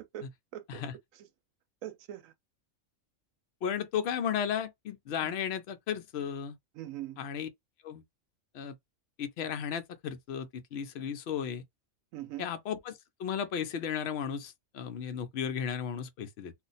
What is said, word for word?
अच्छा. पण तो काय म्हणाला, की जाण्या-येण्याचा खर्च हं, हं. आणि अ, तिथे राहण्याचा खर्च, तिथली सगळी सोय, हं, हे हं. आपोआपच तुम्हाला पैसे देणारा माणूस अ, म्हणजे नोकरीवर घेणारा माणूस पैसे देतो.